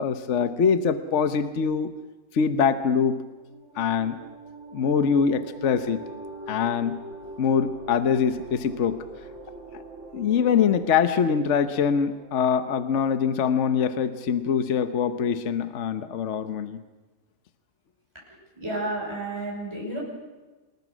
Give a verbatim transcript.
uh, so creates a positive feedback loop, and more you express it and more others is reciprocal. Even in a casual interaction, uh, acknowledging someone effects improves your cooperation and our harmony. Yeah, and you know